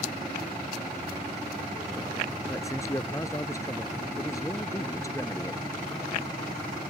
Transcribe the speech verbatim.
But since you have caused all this trouble, it is your duty to remedy it.